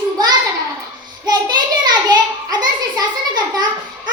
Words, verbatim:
उभा करावा. रयतेचे राजे आदर्श शासनकर्ता